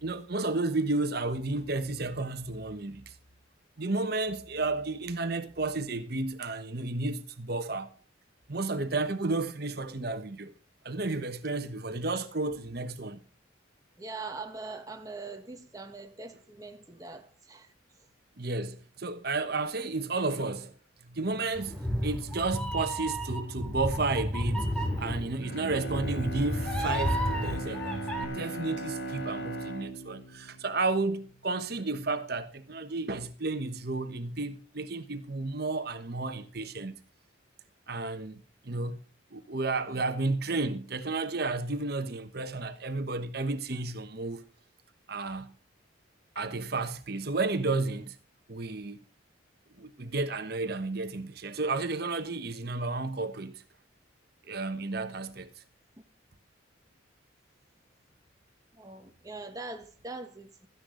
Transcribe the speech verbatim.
You know, most of those videos are within thirty seconds to one minute. The moment uh, the internet pauses a bit and you know it needs to buffer, most of the time people don't finish watching that video. I don't know if you've experienced it before. They just scroll to the next one. Yeah, I'm a I'm a this I'm a testament to that. Yes. So I, I'll say it's all of us. The moment it just pauses to, to buffer a bit and you know it's not responding within five to ten seconds, you definitely skip and move to the next one. So I would concede the fact that technology is playing its role in pe- making people more and more impatient. And you know we are we have been trained. Technology has given us the impression that everybody everything should move uh, at a fast pace. So when it doesn't, we we we get annoyed and we get impatient. So I would say technology is the number one culprit um, in that aspect. Oh, yeah, that's that's it.